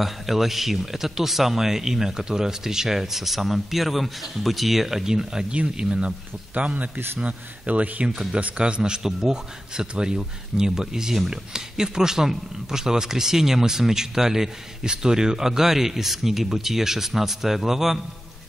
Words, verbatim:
Элохим – это то самое имя, которое встречается самым первым в Бытие один один. Именно вот там написано Элохим, когда сказано, что Бог сотворил небо и землю. И в прошлом, прошлое воскресенье мы с вами читали историю Агари из книги Бытие, шестнадцатая глава.